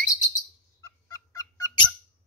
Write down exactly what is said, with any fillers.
(no speech)